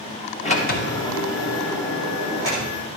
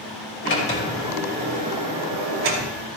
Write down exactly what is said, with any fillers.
(no speech)